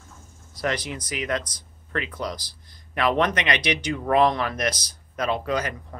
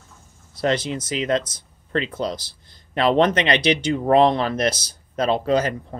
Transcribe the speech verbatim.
So as you can see, that's pretty close. Now, one thing I did do wrong on this that I'll go ahead and point